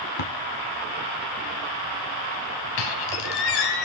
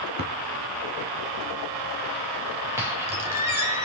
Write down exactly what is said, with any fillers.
(no speech)